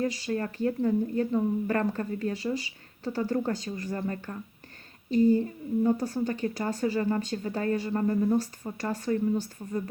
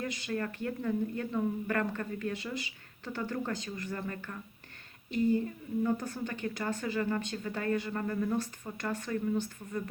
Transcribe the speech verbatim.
wiesz, że jak jedne, jedną bramkę wybierzesz, to ta druga się już zamyka. I no to są takie czasy, że nam się wydaje, że mamy mnóstwo czasu i mnóstwo wyborów.